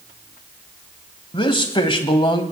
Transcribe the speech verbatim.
This fish belonged